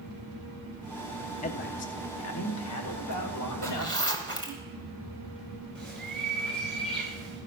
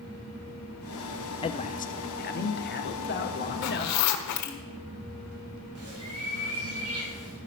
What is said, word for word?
Advanced. I haven't had it that long enough.